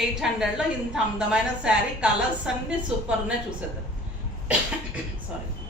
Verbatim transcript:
Eight hundred లో ఇంత అందమైన శారీ, కలర్స్ అన్ని సూపర్ ఉన్నాయి, చూసేద్దాం. సారీ.